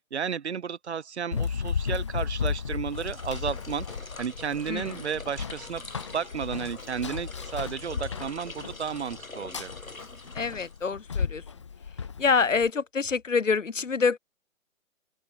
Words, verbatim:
Yani, benim burada tavsiyem o sosyal karşılaştırmaları azaltman. Hani, Hı kendinin hı. ve başkasına bakmadan, hani, kendine sadece odaklanman burada daha mantıklı olacak. Evet, doğru söylüyorsun. Ya, eee, çok teşekkür ediyorum. İçimi dök